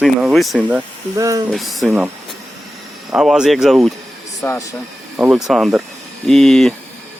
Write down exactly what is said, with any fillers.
Сина, ви син, так? Да? Да. Ось з сином. А вас як зовуть? Саша. Олександр. І